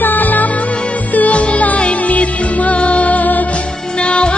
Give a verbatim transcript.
xa lắm tương lai mịt mờ. Nào